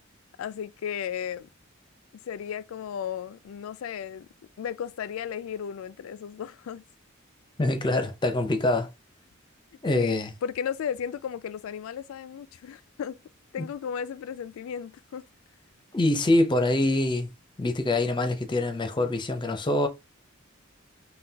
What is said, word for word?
Así que sería como, no sé, me costaría elegir uno entre esos dos. Claro, está complicado. Eh, Porque no sé, siento como que los animales saben mucho. Tengo como ese presentimiento. y sí, por ahí, viste que hay animales que tienen mejor visión que nosotros.